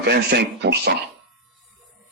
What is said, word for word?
vingt-cinq pour cent.